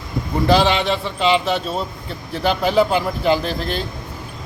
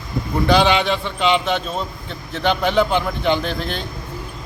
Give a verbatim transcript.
ਗੁੰਡਾ ਰਾਜ ਆ ਸਰਕਾਰ ਦਾ, ਜੋ ਜਿੱਦਾਂ ਪਹਿਲਾਂ ਪਰਮਿਟ ਚੱਲਦੇ ਸੀਗੇ